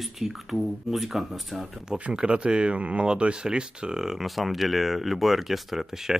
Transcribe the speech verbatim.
кто музыкант на сцене. В общем, когда ты молодой солист, на самом деле любой оркестр — это счастье.